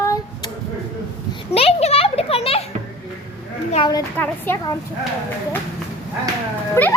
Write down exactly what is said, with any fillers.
நீங்க வா இப்படி பண்ணு. நீங்க அவளை கடைசியா காமிச்சிட்டு